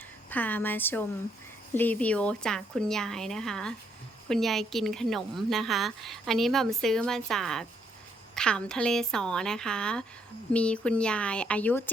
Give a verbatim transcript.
พามาชมรีวิวจากคุณยายนะคะคุณยายกินขนมนะคะอันนี้แบบซื้อมาจากขามทะเลสอนะคะมีคุณยายอายุ